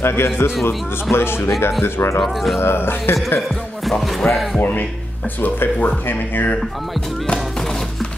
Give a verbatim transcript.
I guess this was the display shoe. They got this right off the uh, off the rack for me. Let's see what paperwork came in here.